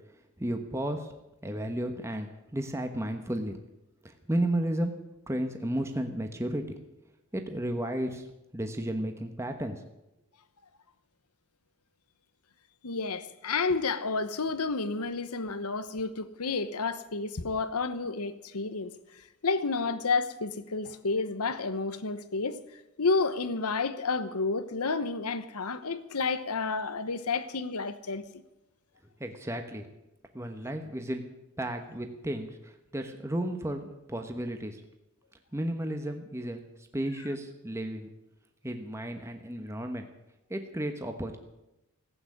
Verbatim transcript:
You pause, evaluate, and decide mindfully. Minimalism trains emotional maturity. It rewires decision making patterns. Yes, and uh, also the minimalism allows you to create a space for a new experience, like not just physical space but emotional space. You invite a growth, learning, and calm. It's like uh, resetting life gently. Exactly. When life isn't packed with things, there's room for possibilities. Minimalism is a spacious living in mind and environment. It creates opportunity.